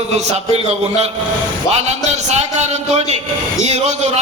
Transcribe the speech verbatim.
సభ్యులుగా ఉన్నారు. వాళ్ళందరి సహకారంతో ఈ రోజు